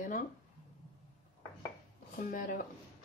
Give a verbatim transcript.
هنا خمارة